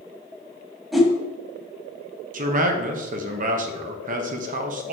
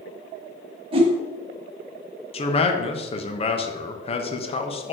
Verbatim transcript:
Sir Magnus, as ambassador, has his house